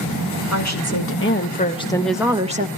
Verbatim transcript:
I should say to Anne first, and his honor second.